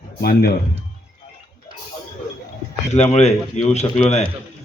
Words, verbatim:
मान्यवर असल्यामुळे येऊ शकलो नाही.